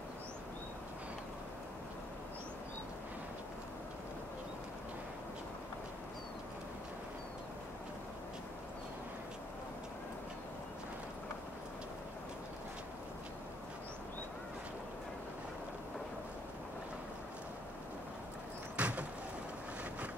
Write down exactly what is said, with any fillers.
(no speech)